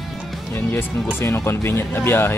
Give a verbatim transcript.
Yan guys, kung gusto nyo ng convenient na biyahe.